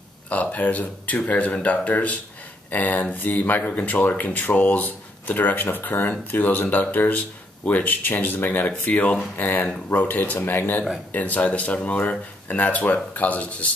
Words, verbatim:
uh, pairs of two pairs of inductors, and the microcontroller controls the direction of current through those inductors, which changes the magnetic field and rotates a magnet right. inside the stepper motor, and that's what causes it to